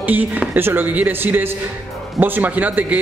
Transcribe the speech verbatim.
Y eso lo que quiere decir es, vos imaginate que